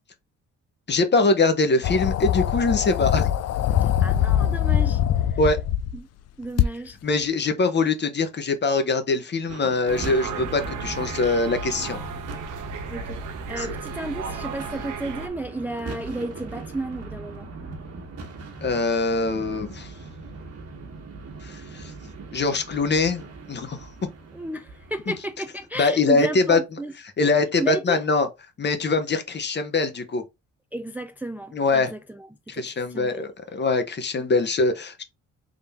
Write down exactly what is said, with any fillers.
J'ai pas regardé le film et du coup, je ne sais pas. Ah non, dommage. Ouais, Dommage. mais j'ai j'ai pas voulu te dire que j'ai pas regardé le film, heu, je je veux pas que tu changes, heu, la question. OK. Heu, petit indice, je sais pas si ça peut t'aider, mais il a il a été Batman au bout d'un moment. Heu, George Clooney? Non. Bah, il a été Bien Batman. tenté. Il a été Il a été Batman, non, mais tu vas me dire Christian Bale, du coup? exactement, Ouais, exactement, c'était Christian Christian Bale. Bale, heu, ouais, Christian Bale, je